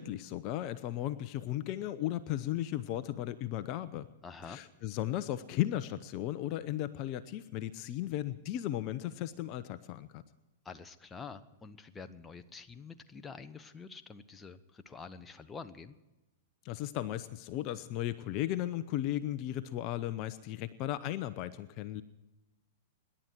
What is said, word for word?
sogar, etwa morgendliche Rundgänge oder persönliche Worte bei der Übergabe. Aha. Besonders auf Kinderstationen oder in der Palliativmedizin werden diese Momente fest im Alltag verankert. Alles klar. Und wie werden neue Teammitglieder eingeführt, damit diese Rituale nicht verloren gehen? Das ist dann meistens so, dass neue Kolleginnen und Kollegen die Rituale meist direkt bei der Einarbeitung kennenlernen